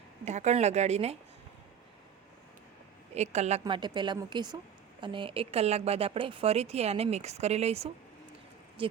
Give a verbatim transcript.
ઢાંકણ લગાડીને એક કલાક માટે પહેલાં મૂકીશું અને એક કલાક બાદ આપણે ફરીથી આને મિક્સ કરી લઈશું,